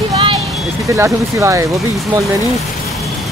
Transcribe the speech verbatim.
इसकी तो लाठों भी सिवा है, वो भी स्मॉल में नहीं।